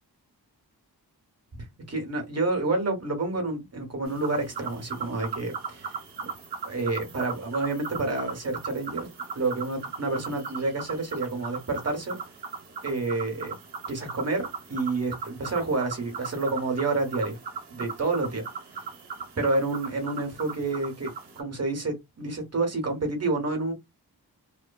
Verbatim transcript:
Es que no, yo igual lo, lo pongo en un, en, como en un lugar extremo, así como de que, eh, para, obviamente para ser challenger, lo que una, una persona tendría que hacer sería como despertarse, eh, quizás comer y empezar a jugar así, hacerlo como diez horas diarias, de todos los días. Pero en un, en un enfoque que, como se dice, dices tú así, competitivo, no en un